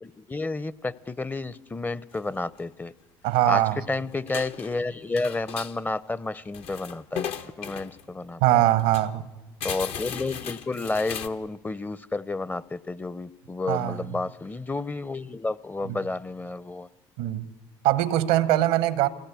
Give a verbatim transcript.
ये ये practically instrument पे बनाते थे। आज के हाँ टाइम पे क्या है कि A R A R Rahman बनाता है, मशीन पे बनाता है, इंस्ट्रूमेंट्स पे बनाता है। हाँ हाँ तो और वो लोग बिल्कुल लाइव उनको यूज करके बनाते थे, जो भी वो मतलब हाँ बांसुरी जो भी वो मतलब वो बजाने में है वो है। हम्म। अभी कुछ टाइम पहले मैंने एक गाना